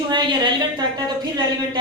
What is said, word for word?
है या relevant fact है तो फिर रेलेवेंट